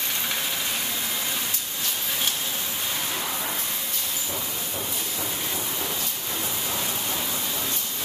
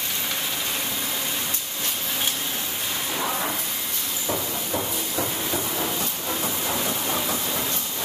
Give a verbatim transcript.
(no speech)